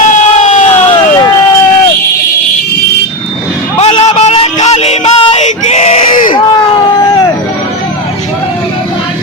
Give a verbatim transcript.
बोला बोला काली माई की